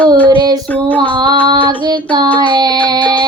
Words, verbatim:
सुहाग का है।